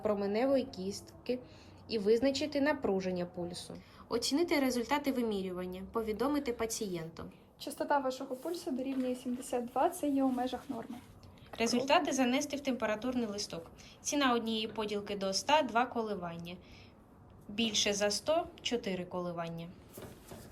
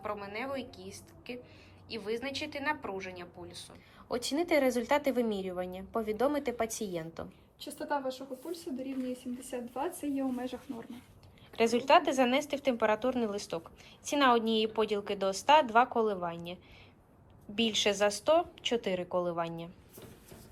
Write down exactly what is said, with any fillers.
променевої кістки і визначити напруження пульсу. Оцінити результати вимірювання, повідомити пацієнту. Частота вашого пульсу дорівнює сімдесят два, це є у межах норми. Результати занести в температурний листок. Ціна однієї поділки до ста – два коливання. Більше за сто – чотири коливання.